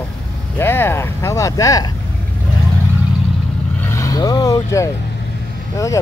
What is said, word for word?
Yeah, how about that? Go, Jay. Now look at